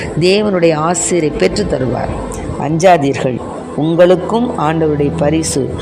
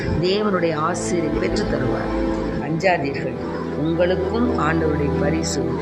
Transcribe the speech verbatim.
தேவனுடைய ஆசீரை பெற்று தருவார். அஞ்சாதீர்கள், உங்களுக்கும் ஆண்டவருடைய பரிசு